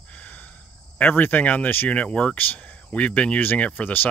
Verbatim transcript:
Everything on this unit works. We've been using it for the